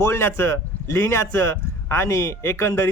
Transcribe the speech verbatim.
बोलण्याचं, लिहिण्याचं आणि एकंदरीत